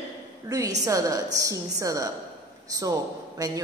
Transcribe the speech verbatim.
绿色的、青色的。So when you